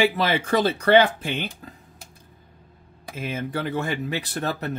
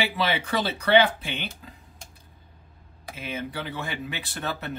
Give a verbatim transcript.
Take my acrylic craft paint and I'm going to go ahead and mix it up in the